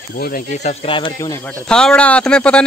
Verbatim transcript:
बोल रहे हैं कि सब्सक्राइबर क्यों नहीं बढ़ रहे? हावड़ा हाथ में पता